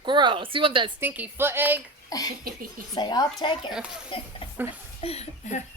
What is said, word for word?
Gross. You want that stinky foot egg? Say, I'll take it.